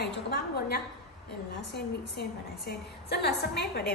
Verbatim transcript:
cho các bác luôn nhá. Đây là lá sen, vị sen và đài sen, rất là sắc nét và đẹp.